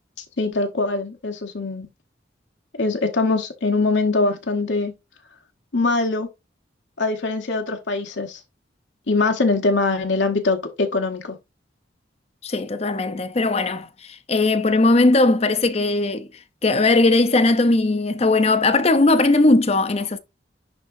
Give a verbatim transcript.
Sí, tal cual. Eso es un, es- estamos en un momento bastante malo, a diferencia de otros países, y más en el tema, en el ámbito eco- económico. Sí, totalmente. Pero bueno, eh, por el momento me parece que, que ver Grey's Anatomy está bueno. Aparte, uno aprende mucho en esos